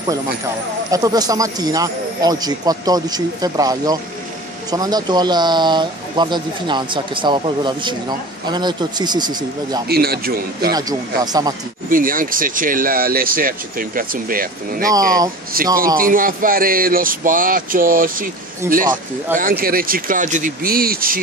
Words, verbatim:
Quello mancava. E proprio stamattina, oggi quattordici febbraio, sono andato al guardia di finanza che stava proprio là vicino e mi hanno detto sì sì sì sì, vediamo. In aggiunta. In aggiunta, eh. stamattina. Quindi anche se c'è l'esercito in Piazza Umberto, non no, è che si no. continua a fare lo spaccio, sì, infatti, le, anche riciclaggio di bici.